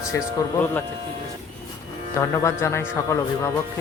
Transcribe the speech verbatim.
শেষ করব। ধন্যবাদ জানাই সকল অভিভাবককে।